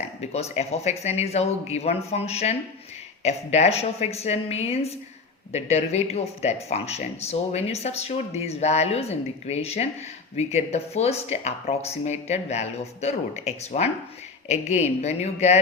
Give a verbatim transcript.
because f of xn is our given function. F dash of xn means the derivative of that function. So when you substitute these values in the equation, we get the first approximated value of the root x one. Again, when you get